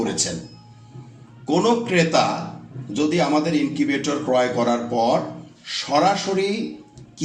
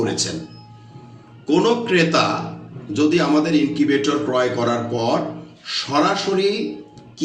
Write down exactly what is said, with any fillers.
করেছেন। কোনো ক্রেতা যদি আমাদের ইনকিউবেটর ক্রয় করার পর সরাসরি